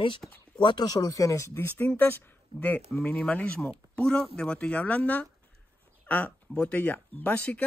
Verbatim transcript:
Tenéis cuatro soluciones distintas de minimalismo puro, de botella blanda a botella básica.